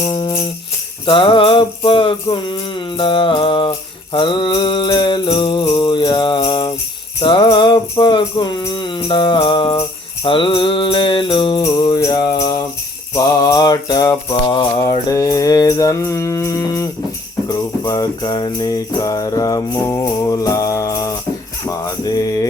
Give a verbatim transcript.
తప్పకుండా హల్లెలూయా తప్పకుండా హల్లెలూయా పాట పాడేదన్ కృప కనికరమూలా మాదే